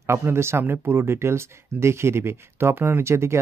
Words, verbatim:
আপনাদের সামনে পুরো ডিটেলস দেখিয়ে দিবে। তো আপনারা নিচের দিকে